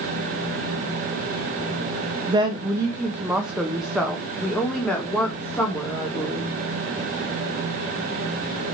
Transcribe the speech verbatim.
Then, when you came to Moscow yourself, we only met once somewhere, I believe.